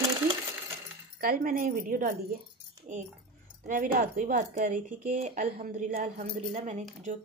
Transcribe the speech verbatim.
नहीं थी, कल मैंने वीडियो डाली है एक, तो मैं अभी रात को ही बात कर रही थी कि अल्हम्दुलिल्लाह अल्हम्दुलिल्लाह मैंने जो